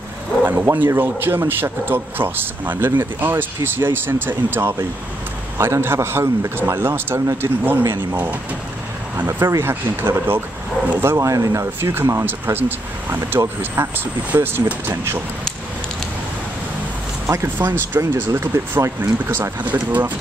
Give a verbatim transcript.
I'm a one-year-old German Shepherd Dog Cross, and I'm living at the R S P C A Centre in Derby. I don't have a home because my last owner didn't want me anymore. I'm a very happy and clever dog, and although I only know a few commands at present, I'm a dog who's absolutely bursting with potential. I can find strangers a little bit frightening because I've had a bit of a rough